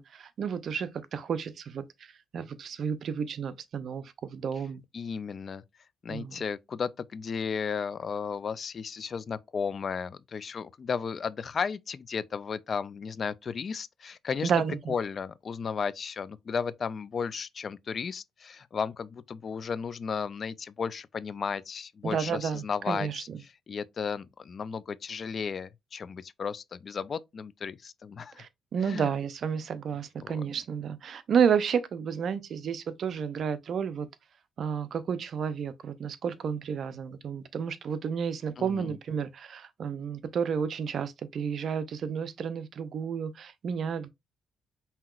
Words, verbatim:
Ну вот уже как-то хочется вот, э, вот в свою привычную обстановку, в дом. Именно. Вот. Знаете, куда-то, где, а, у вас есть еще знакомые. То есть, у когда вы отдыхаете где-то, вы там, не знаю, турист, конечно, Да-да-да. прикольно узнавать всё. Но когда вы там больше, чем турист, вам как будто бы уже нужно, знаете, больше понимать, больше Да-да-да, осознавать. конечно. И это намного тяжелее, чем быть просто беззаботным туристом. Ну да, я с вами согласна, Вот. конечно, да. Ну и вообще, как бы, знаете, здесь вот тоже играет роль вот, а, какой человек, вот насколько он привязан к дому. Потому что вот у меня есть знакомые, Мгм. например, ам, которые очень часто переезжают из одной страны в другую, меняют